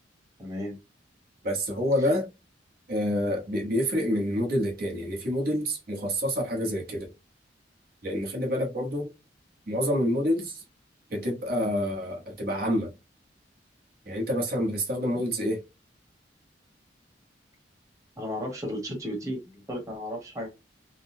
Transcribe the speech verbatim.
تمام. بس هو ده آه، بي- بيفرق من موديل للتاني، ان في موديلز مخصصه لحاجه زي كده. لان خلي بالك برضو معظم الموديلز بتبقى بتبقى عامه. يعني انت مثلا بتستخدم موديلز ايه؟ انا ما اعرفش الشات جي بي تي، قلت لك انا ما اعرفش حاجه.